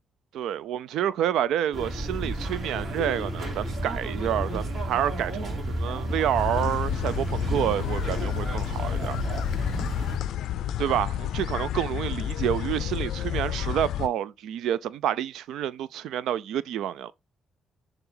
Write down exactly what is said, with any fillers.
对，我们其实可以把这个心理催眠这个呢，咱们改一下，咱们还是改成什么 V R 赛博朋克，我感觉会更好一点，对吧？这可能更容易理解。我觉得心理催眠实在不好理解，怎么把这一群人都催眠到一个地方去了？